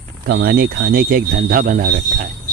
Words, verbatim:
कमाने खाने का एक धंधा बना रखा है।